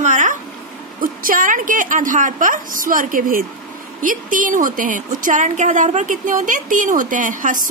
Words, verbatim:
हमारा उच्चारण के आधार पर स्वर के भेद, ये तीन होते हैं। उच्चारण के आधार पर कितने होते हैं? तीन होते हैं। ह्रस्व